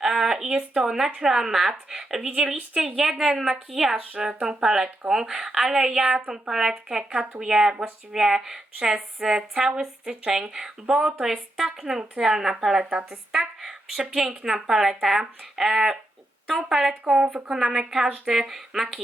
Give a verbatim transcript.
Jest to Natural Matte. Widzieliście jeden makijaż tą paletką, ale ja tą paletkę katuję właściwie przez cały styczeń, bo to jest tak neutralna paleta, to jest tak przepiękna paleta. Tą paletką wykonamy każdy makijaż.